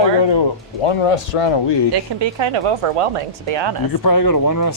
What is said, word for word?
go to one restaurant a week. It can be kind of overwhelming, to be honest. You could probably go to one restaurant